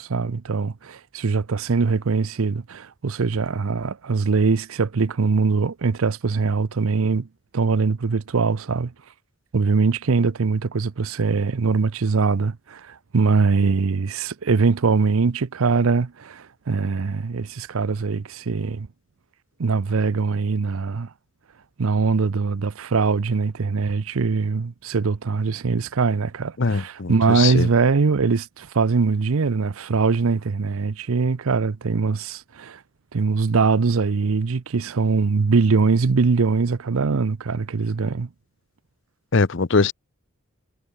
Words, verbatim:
sabe? Então, isso já está sendo reconhecido. Ou seja, a, as leis que se aplicam no mundo, entre aspas, real também estão valendo para o virtual, sabe? Obviamente que ainda tem muita coisa para ser normatizada, mas eventualmente, cara, é, esses caras aí que se navegam aí na, na onda do- da fraude na internet, cedo ou tarde, assim, eles caem, né, cara? É, muito Mas, cedo. velho, eles fazem muito dinheiro, né? Fraude na internet, cara, tem umas, tem uns dados aí de que são bilhões e bilhões a cada ano, cara, que eles ganham. É, vamos torcer